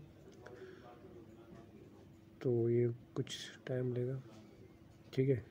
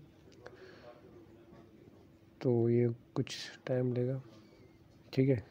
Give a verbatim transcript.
तो ये कुछ टाइम लेगा, ठीक है।